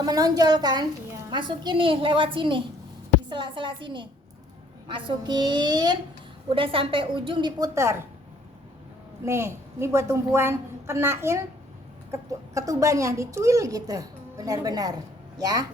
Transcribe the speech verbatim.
menonjol kan, iya. Masukin nih lewat sini, di sela-sela sini, masukin, udah sampai ujung diputer. Nih, ini buat tumpuan, kenain ketu- ketubannya, dicuil gitu, benar-benar, ya.